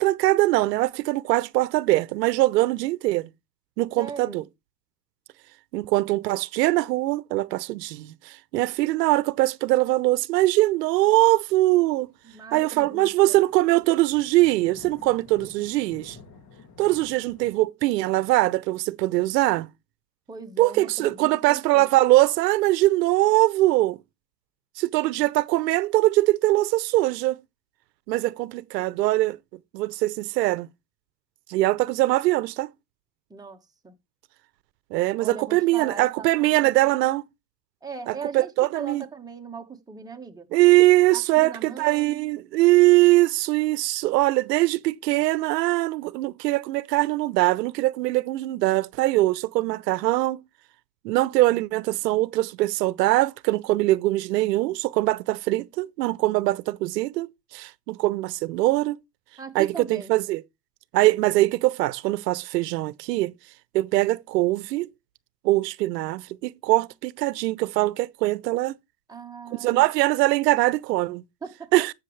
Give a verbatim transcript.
Trancada não, né? Ela fica no quarto de porta aberta, mas jogando o dia inteiro no Uhum. computador. Enquanto um passa o dia na rua, ela passa o dia. Minha filha, na hora que eu peço para poder lavar a louça, mas de novo? Aí eu falo, mas você Maluca. não comeu todos os dias? Você não come todos os dias? Todos os dias não tem roupinha lavada para você poder usar? Pois é, Por que uma que isso- quando eu peço para preguiça. lavar a louça, ai, mas de novo? Se todo dia tá comendo, todo dia tem que ter louça suja. Mas é complicado, olha, vou te ser sincera. E ela tá com dezenove anos, tá? Nossa. É, mas a Olha, eu vou culpa é te minha, né? A falar, culpa é minha, não tá. é dela, não. A É, é a culpa é gente que toda coloca minha. também no mau costume, né, amiga? Isso, Aqui é na porque tá mão. aí. Isso, isso. Olha, desde pequena, ah, não, go- não queria comer carne, não dava. Não queria comer legumes, não dava. Tá aí hoje, só come macarrão. Não tenho alimentação ultra super saudável, porque não come legumes nenhum. Só come batata frita, mas não come a batata cozida. Não come uma cenoura. Aí Aqui o que que eu tenho que também. fazer? Aí, mas aí o que que eu faço? Quando eu faço feijão aqui, eu pego a couve ou espinafre e corto picadinho, que eu falo que é coentro. Ela, com Ah, dezenove anos, ela é enganada e come.